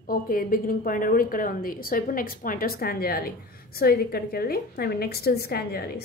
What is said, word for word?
Okay beginning pointer కూడా ఇక్కడే ఉంది. సో ఇప్పుడు నెక్స్ట్ పాయింటర్ స్కాన్ చేయాలి. సో ఇది ఇక్కడికి వెళ్ళి ఐ మీన్ నెక్స్ట్ స్కాన్ చేయాలి.